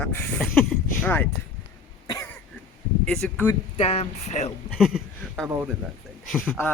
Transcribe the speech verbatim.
Right. It's a good damn film. I'm holding that thing. Uh,